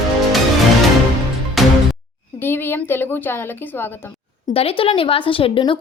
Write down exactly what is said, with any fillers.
DVM Telugu ఛానల్కి స్వాగతం. దళితుల నివాస షెడ్డును